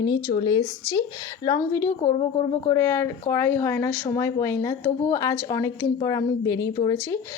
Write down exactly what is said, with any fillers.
নিয়ে চলে এসেছি। লং ভিডিও করব করব করে আর করাই হয় না, সময় পাই না। তবুও আজ অনেক দিন পর আমি বেরিয়ে পড়েছি।